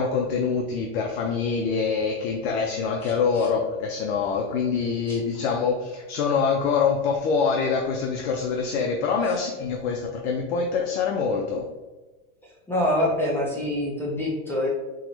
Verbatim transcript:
contenuti per famiglie che interessino anche a loro, perché sennò, quindi diciamo sono ancora un po' fuori da questo discorso delle serie, però me la segno questa perché mi può interessare molto. No, vabbè, ma sì, ti ho detto,